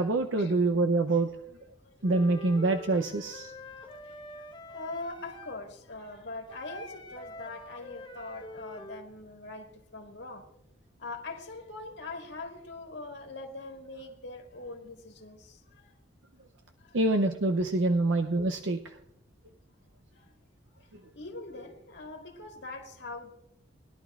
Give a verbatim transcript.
About or do you worry about them making bad choices? Uh, of course, uh, but I also trust that I have taught uh, them right from wrong. Uh, at some point, I have to uh, let them make their own decisions. Even if the decision might be mistake. Even then, uh, because that's how